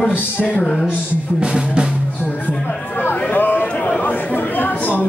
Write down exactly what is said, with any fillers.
Stickers, sort of thing.